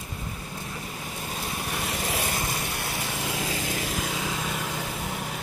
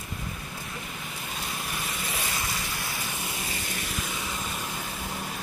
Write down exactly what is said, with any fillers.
(no speech)